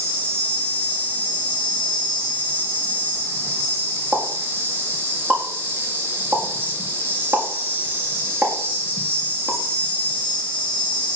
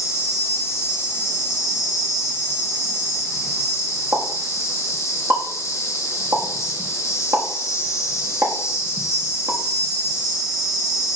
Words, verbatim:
(no speech)